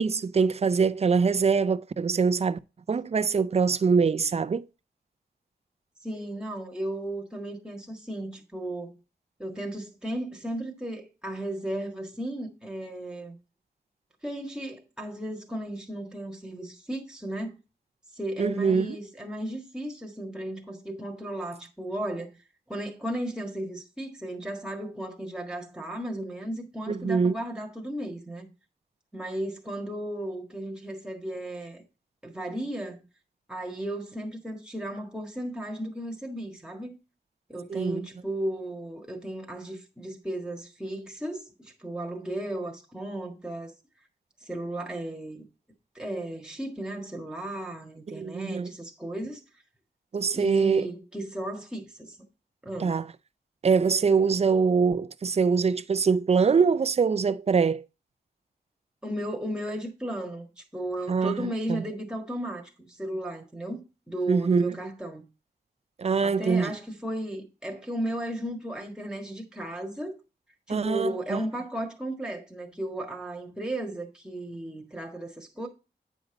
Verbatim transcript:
isso, tem que fazer aquela reserva, porque você não sabe como que vai ser o próximo mês, sabe? Sim, não, eu também penso assim, tipo, eu tento tem- sempre ter a reserva assim, é, porque a gente, às vezes, quando a gente não tem um serviço fixo, né, se- é Uhum, mais, é mais difícil, assim, pra gente conseguir controlar. Tipo, olha, quando a, quando a gente tem um serviço fixo, a gente já sabe o quanto que a gente vai gastar, mais ou menos, e quanto que dá pra uhum, guardar todo mês, né? Mas quando o que a gente recebe é varia, aí eu sempre tento tirar uma porcentagem do que eu recebi, sabe? Eu tenho, sim, tipo, eu tenho as dif- despesas fixas, tipo, o aluguel, as contas, celular, é, é, chip, né, do celular, internet, uhum. essas coisas, Você, e que são as fixas. Ah, tá, é, você usa o, você usa, tipo assim, plano ou você usa pré? o meu, o meu é de plano, tipo, eu todo Ah, mês já tá, debita automático do celular, entendeu? Do, do meu uhum. cartão. Ah, Até acho entendi. que foi. É porque o meu é junto à internet de casa. Ah, Tipo, é tá, um pacote completo, né? Que o, a empresa que trata dessas coisas